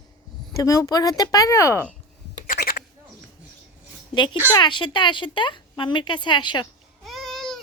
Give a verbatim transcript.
তুমি উপর হতে পারো? দেখি তো, আসো তো আসো তো মাম্মির কাছে আসো।